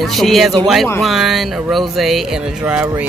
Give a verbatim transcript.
She has a white wine, a rosé, and a dry red.